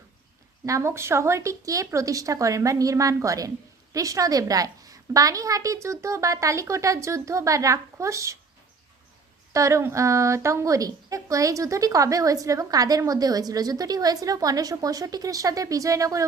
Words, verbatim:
নামক শহরটি কে প্রতিষ্ঠা করেন বা নির্মাণ করেন? কৃষ্ণদেব রায়। বানিহাটির যুদ্ধ বা তালিকোটার যুদ্ধ বা রাক্ষস তরং তঙ্গরি, এই যুদ্ধটি কবে হয়েছিল এবং কাদের মধ্যে হয়েছিল? যুদ্ধটি হয়েছিল পনেরোশো পঁয়ষট্টি খ্রিস্টাব্দে বিজয়নগর